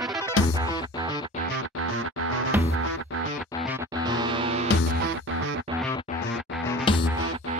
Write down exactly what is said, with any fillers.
(no speech)